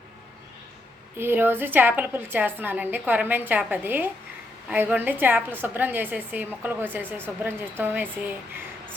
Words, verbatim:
ఈరోజు చేపల పులుసు చేస్తున్నానండి. కొరమేను చేపది. అదిగోండి చేపలు శుభ్రం చేసేసి ముక్కలు కోసేసి శుభ్రం చేసి తోమేసి